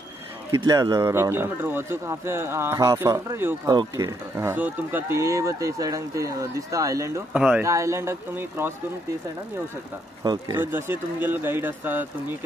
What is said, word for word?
कितल्या round kilometre वचूक half half kilometre येवक okay so तुमका ते ते साइडान ते दिसता आयलैंड त्या आयलैंडाक तुम्ही क्रॉस करून ते साइडान येऊ शकता ओके सो जसे तुमगेले गाइड असता तुम्ही